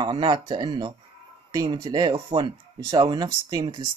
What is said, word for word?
معناته انه قيمة ال إيه أوف واحد يساوي نفس قيمة ال